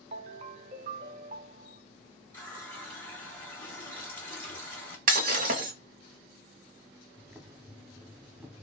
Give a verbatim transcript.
(no speech)